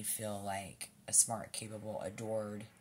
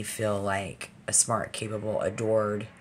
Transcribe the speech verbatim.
feel like a smart, capable, adored